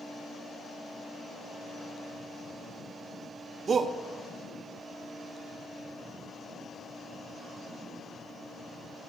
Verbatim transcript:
Bu.